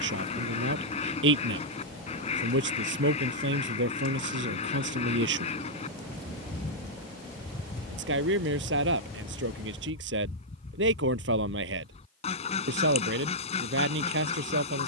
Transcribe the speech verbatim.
shot under Mount Aitken, from which the smoke and flames of their furnaces are constantly issuing. Skrymir sat up and, stroking his cheek, said, "An acorn fell on my head." They celebrated. Evadne cast herself on the